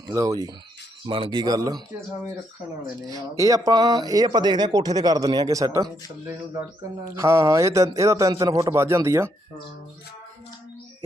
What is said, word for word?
ਲਓ ਜੀ ਬਣ ਗਈ ਗੱਲ। ਇਹ ਆਪਾਂ ਇਹ ਆਪਾਂ ਦੇਖਦੇ ਹਾਂ ਕੋਠੇ ਤੇ ਕਰ ਦਿੰਦੇ ਹਾਂ ਕਿ ਸੈੱਟ। ਹਾਂ ਹਾਂ ਇਹ ਤਾਂ ਇਹਦਾ ਤਿੰਨ ਤਿੰਨ ਫੁੱਟ ਵੱਧ ਜਾਂਦੀ ਆ।